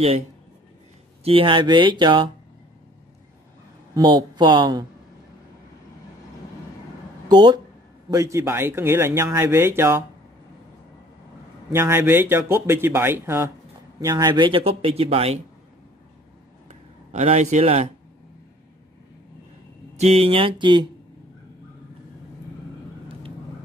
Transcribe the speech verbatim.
gì? Chia hai vế cho một phần cos pi chia bảy, có nghĩa là nhân hai vế cho nhân hai vế cho cos pi chia bảy ha. Nhân hai vế cho cos pi chia bảy. Ở đây sẽ là chia nhá, chia